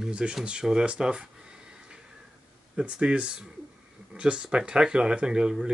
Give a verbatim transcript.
musicians show their stuff. It's these just spectacular, I think they're really